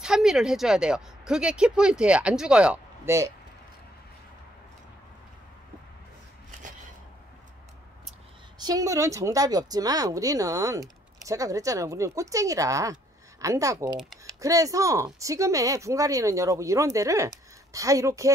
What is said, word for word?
삼 일을 해줘야 돼요. 그게 키포인트예요. 안 죽어요. 네. 식물은 정답이 없지만 우리는, 제가 그랬잖아요. 우리는 꽃쟁이라 안다고. 그래서 지금의 분갈이는 여러분 이런 데를 다 이렇게